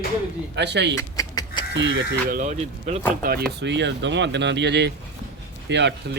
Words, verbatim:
ਅੱਛਾ ਜੀ ਠੀਕ ਹੈ ਠੀਕ ਹੈ। ਲਓ ਜੀ ਬਿਲਕੁਲ ਤਾਜ਼ੀ ਸੂਈ ਆ, ਦੋਵਾਂ ਦਿਨਾਂ ਦੀ ਅਜੇ ਤੇ ਅੱਠ